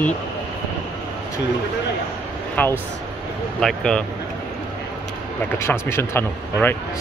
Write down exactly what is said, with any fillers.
to house like a like a transmission tunnel. All right,